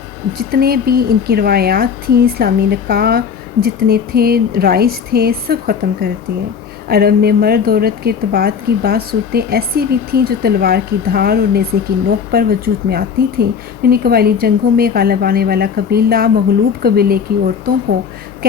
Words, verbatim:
जितने भी इनकी रवायात थी, इस्लामी निकाह जितने थे, राइज थे, सब ख़त्म कर दिए। अरब में मर्द औरत के इर्तिबात की बात सूरतें ऐसी भी थीं जो तलवार की धार और नेज़े की नोक पर वजूद में आती थीं। यानी कबायली जंगों में गालिब आने वाला कबीला मगलूब कबीले की औरतों को